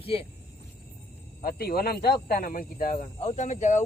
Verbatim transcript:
છે અતિ વનમ જગતા ના મંકી દાગણ આવ તમે